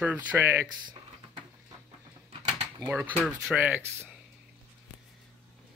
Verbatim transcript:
curve tracks, more curve tracks.